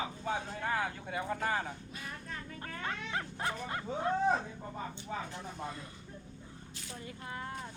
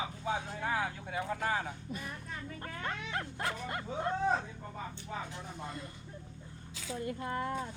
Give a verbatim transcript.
ผู้บ้านให้หน้าอยู่แถวข้างหน้าน่ะการไม่แก่ระวังเพื่อนเป็นประบาดผู้บ้านเขาหน้าบ้านเนี่ยสวัสดีค่ะ